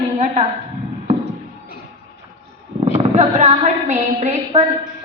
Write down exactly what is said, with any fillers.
हटा। घबराहट में ब्रेक पर